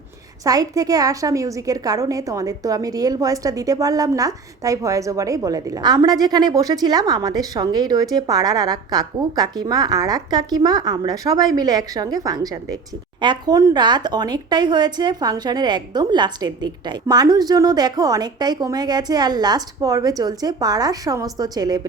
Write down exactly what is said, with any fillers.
Side থেকে আসা মিউজিকের কারণে তোমাদের তো আমি রিয়েল ভয়েসটা দিতে পারলাম না, তাই ভয়েস ওভারেই বলে দিলাম। আমরা যেখানে বসেছিলাম আমাদের সঙ্গেই রয়েছে পাড়ার আর এক কাকু কাকিমা আর এক কাকিমা, আমরা সবাই মিলে একসঙ্গে ফাংশন দেখছি। এখন রাত অনেকটাই হয়েছে, ফাংশনের একদম লাস্টের দিকটাই। মানুষজনও দেখো অনেকটাই কমে গেছে, আর লাস্ট পর্বে চলছে পাড়ার সমস্ত ছেলে